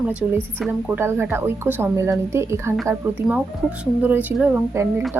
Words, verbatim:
আমরা চলে এসেছিলাম কোটালঘাটা ঐক্য সম্মেলনীতে। এখানকার প্রতিমাও খুব সুন্দর হয়েছিল এবং প্যান্ডেলটা